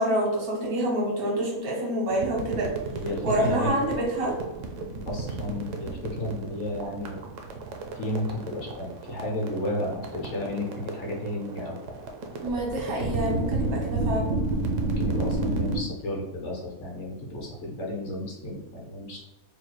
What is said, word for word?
مرة واتصلت بيها وما بتردش وبتقفل موبايلها وكده، واروح لها عند بيتها. بس الفكرة إن هي يعني في ممكن تبقى في حاجة جواها ممكن تشيلها منك تجيب حاجة تاني أو ما دي حقيقة ممكن يبقى كده فعلا. ممكن يبقى أصلا هي مش صبية للأسف، يعني هي ممكن توصل للفعل نظام مسلم، يعني هي مش